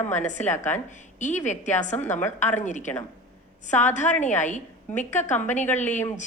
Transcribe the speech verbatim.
മനസ്സിലാക്കാൻ ഈ വ്യത്യാസം നമ്മൾ അറിഞ്ഞിരിക്കണം. സാധാരണയായി മിക്ക കമ്പനികളിലെയും